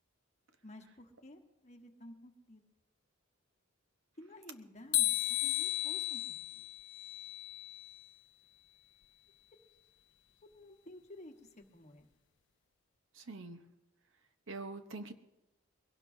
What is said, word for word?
Mas por que pra evitar um conflito. Que na realidade, talvez nem fosse um conflito. Porque todo mundo tem o direito de ser como é. Sim, eu tenho que